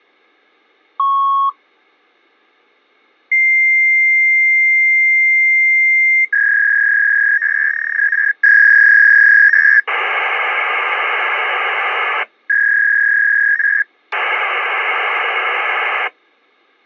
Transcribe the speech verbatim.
(no speech)